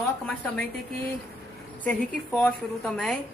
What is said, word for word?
Mas também tem que ser rico em fósforo também.